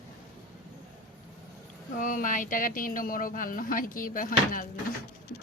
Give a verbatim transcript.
ও মা এটা কাটি কিন্তু মোৰো ভাল নহয় কি বা হয় নাজানো